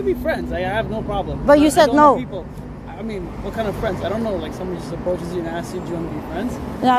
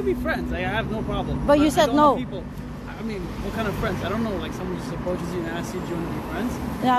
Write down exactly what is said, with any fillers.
Be friends. I have no problem. But, but you said no. People, I mean, what kind of friends? I don't know. Like someone just approaches you and asks you, do you want to be friends? Yeah.